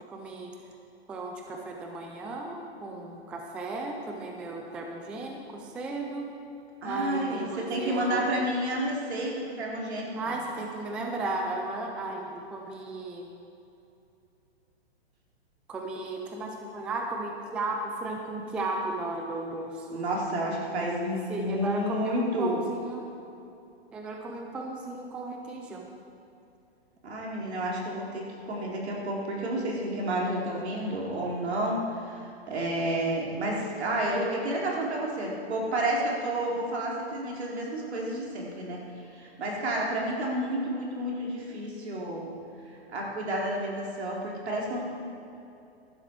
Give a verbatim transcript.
Comi pão de café da manhã com café, tomei meu termogênico cedo. Ai, aí, você tem que mandar para mim a receita do termogênico. Ai, você tem que me lembrar. Ai, comi... Comi... O que mais que eu comi? Ah, comi quiabo, frango com quiabo na hora do almoço. Nossa, eu acho que faz Sim, agora eu comi um pãozinho. E agora eu comi um pãozinho com requeijão. Ai, menina, eu acho que eu vou ter que comer daqui a pouco, porque eu não sei se o que mais eu tô vindo ou não. É, mas, ah, eu, eu queria estar falando pra você. Pô, parece que eu tô, vou falar simplesmente as mesmas coisas de sempre, né? Mas, cara, pra mim tá muito, muito, muito difícil a cuidar da alimentação, porque parece que eu